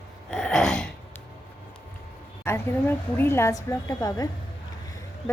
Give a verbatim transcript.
আজকে তোমরা পুরীর লাস্ট ব্লগটা পাবে।